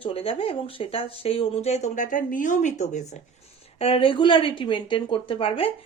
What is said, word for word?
চলে যাবে এবং সেটা সেই অনুযায়ী তোমরা একটা নিয়মিত বেসে রেগুলারিটি মেনটেন করতে পারবে।